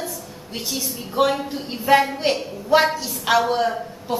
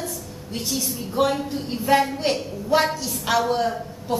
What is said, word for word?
which is we're going to evaluate what is our